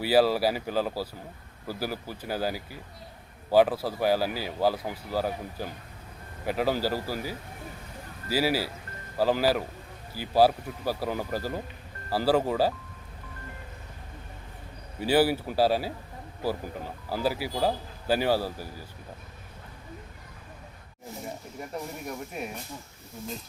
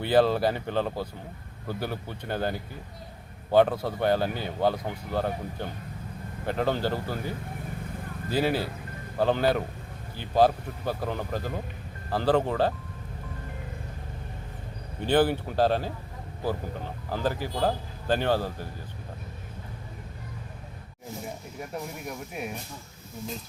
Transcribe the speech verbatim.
ఉయ్యాలలు కానీ పిల్లల కోసము, వృద్ధులు కూర్చునేదానికి వాటర్ సదుపాయాలన్నీ వాళ్ళ సంస్థ ద్వారా కొంచెం పెట్టడం జరుగుతుంది. దీనిని పలమనేరు ఈ పార్కు చుట్టుపక్కల ఉన్న ప్రజలు అందరూ కూడా వినియోగించుకుంటారని కోరుకుంటున్నాం. అందరికీ కూడా ధన్యవాదాలు తెలియజేసుకుంటారు.